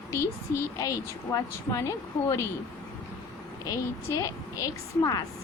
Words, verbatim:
T C H watch মানে ঘড়ি, H A Xmas